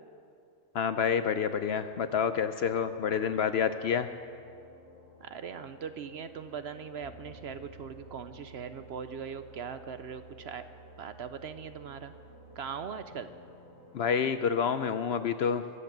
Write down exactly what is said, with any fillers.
हाँ भाई, बढ़िया बढ़िया। बताओ कैसे हो, बड़े दिन बाद याद किया। अरे हम तो ठीक हैं। तुम पता नहीं भाई अपने शहर को छोड़ के कौन से शहर में पहुंच गए हो, क्या कर रहे हो, कुछ आ- पता पता ही नहीं है तुम्हारा। कहाँ हो आजकल? भाई गुड़गांव में हूँ अभी तो।